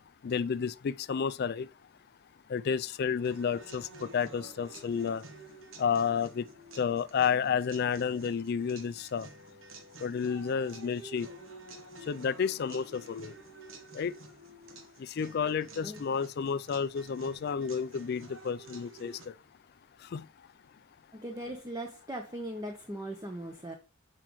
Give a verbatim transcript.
There'll be this big samosa, right? It is filled with lots of potato stuff, and uh, uh, with uh, add, as an add-on, they'll give you this uh, what is this mirchi. So that is samosa for me, right? If you call it a small samosa, also samosa, I'm going to beat the person who says that. Okay, there is less stuffing in that small samosa.